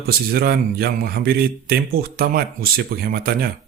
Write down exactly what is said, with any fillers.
pesisiran yang menghampiri tempoh tamat usia penghematannya.